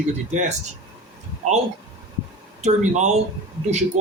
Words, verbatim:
de teste. Ao terminal do Chicote